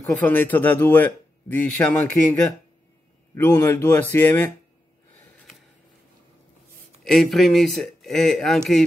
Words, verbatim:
il cofanetto da due di Shaman King, l'uno e il due assieme, e, i primi, e anche i